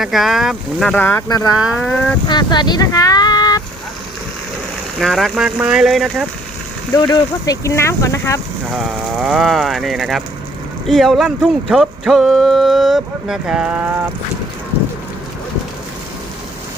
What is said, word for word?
นะครับน่ารักน่ารักอ่าสวัสดีนะครับน่ารักมากมายเลยนะครับดูดูพ่อเสกกินน้ำก่อนนะครับอ๋อนี่นะครับเอี่ยวลั่นทุ่งเชิบเชิบนะครับ